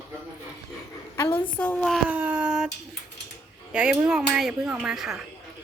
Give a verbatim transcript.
อรุณสวัสดิ์เดี๋ยวอย่าเพิ่งออกมาอย่าเพิ่งออกมาค่ะ